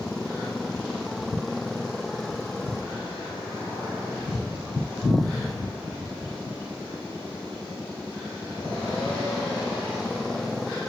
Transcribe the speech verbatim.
(no speech)